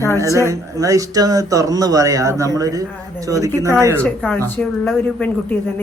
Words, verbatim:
നിങ്ങളെ ഇഷ്ടം തുറന്ന് പറയാ നമ്മളൊരു ചോദിക്കുന്ന കാഴ്ചയുള്ള ഒരു പെൺകുട്ടിയെ തന്നെ